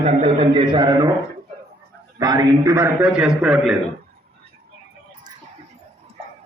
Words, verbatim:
సంకల్పం చేశారనో వారి ఇంటి వరకు చేసుకోవట్లేదు.